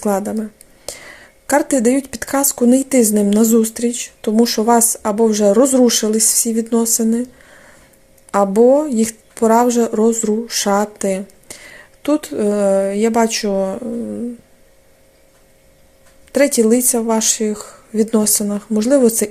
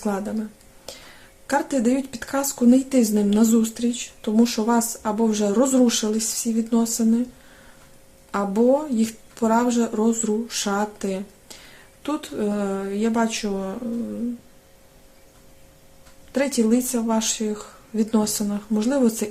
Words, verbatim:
складами. Карти дають підказку не йти з ним на зустріч, тому що у вас або вже розрушились всі відносини, або їх пора вже розрушати. Тут е, я бачу е, треті лиця в ваших відносинах, можливо, це